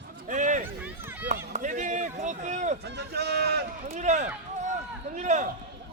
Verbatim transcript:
에이 헤딩 크로스 전전전 선율아 선율아